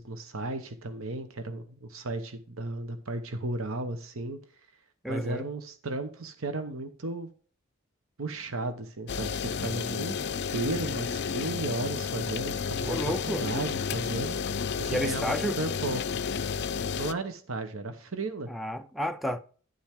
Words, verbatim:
no site também, que era um, um site da, da parte rural, assim, mas Aham. eram uns trampos que era muito puxado, assim, sabe? Você ficava o dia inteiro, umas quinze horas fazendo, Ô, tinha louco. horário fazendo, E era e é um estágio? trampo, não era estágio, era freela. Ah, ah, tá.